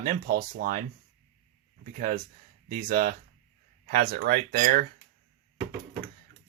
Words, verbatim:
an impulse line, because these uh has it right there.